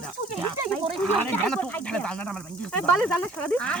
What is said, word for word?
বালে জানা সারা দিন